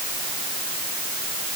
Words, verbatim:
(no speech)